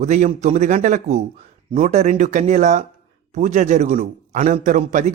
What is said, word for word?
ఉదయం తొమ్మిది గంటలకు నూట రెండు కన్యల పూజ జరుగును. అనంతరం పది